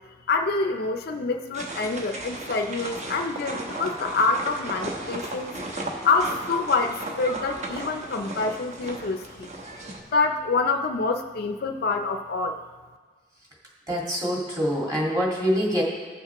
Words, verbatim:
And your emotion mixed with anger, excitement, and guilt because the act of manipulations are so widespread that even compassion feels risky. That's one of the most painful part of all. That's so true. And what really gets